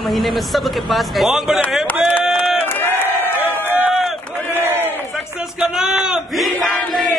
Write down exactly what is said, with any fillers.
महीने में सबके पास बहुत बढ़िया सक्सेस का नाम